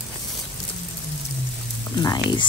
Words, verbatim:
Nice.